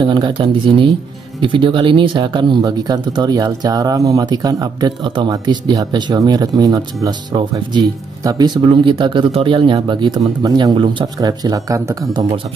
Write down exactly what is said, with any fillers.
Dengan Kak Chan di sini. Di video kali ini saya akan membagikan tutorial cara mematikan update otomatis di H P Xiaomi Redmi Note sebelas Pro lima G. Tapi sebelum kita ke tutorialnya, bagi teman-teman yang belum subscribe silahkan tekan tombol subscribe.